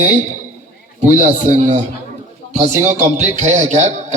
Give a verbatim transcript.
पुला संग थासिंग कंप्लीट खाया क्या